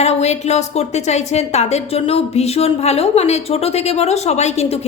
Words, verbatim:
যারা weight loss করতে চাইছেন তাদের জন্য ভীষণ ভালো, মানে ছোট থেকে বড় সবাই কিন্তু